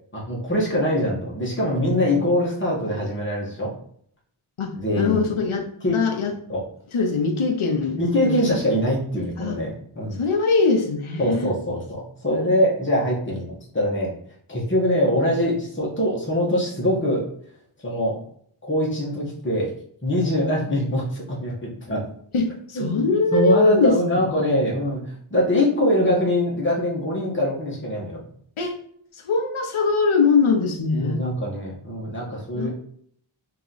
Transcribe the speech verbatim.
あ、もうこれしかないじゃんと。で、しかもみんなイコールスタートで始められるでしょ？あ、なるほど、全員。そのやった、や、そうそうですね、未経験。未経験者しかいないっていうところで。うん、それはいいですね。そうそうそうそう。それで、じゃあ入ってみようって言ったらね、結局ね、同じ、そとその年すごく、その、高一の時って二十何人もそこに入った。え、そんなに多いんですか？なんかね、うん、だっていっこ上の学年、学年ごにんかろくにんしかいないのよ。え、そんな差があるもんなんですね。うん、なんかね、うん、なんかそういう。